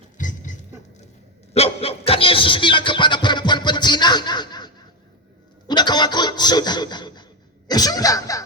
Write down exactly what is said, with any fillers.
Loh, kan Yesus bilang kepada perempuan pencina, udah kau akui? Sudah. Ya sudah.